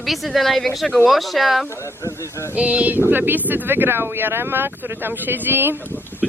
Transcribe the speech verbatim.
Plebiscyt dla największego łosia i plebiscyt wygrał Jarema, który tam siedzi.